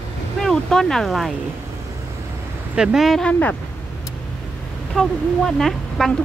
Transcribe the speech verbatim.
ไม่รู้ต้นอะไรแต่แม่ท่านแบบเข้าทุกงวดนะปังทุก